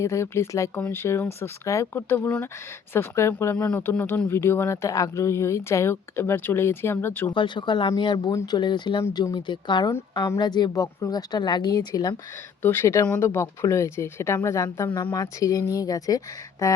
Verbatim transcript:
থাকে please like comment share এবং subscribe করতে ভুলো না। সাবস্ক্রাইব করে আমরা নতুন নতুন ভিডিও বানাতে আগ্রহী হই। যাই হোক, এবার চলে গেছি আমরা সকাল সকাল আমি আর বোন চলে গেছিলাম জমিতে, কারণ আমরা যে বকফুল গাছটা লাগিয়েছিলাম তো সেটার মধ্যে বকফুল হয়েছে, সেটা আমরা জানতাম না, মা ছিঁড়ে নিয়ে গেছে। তাই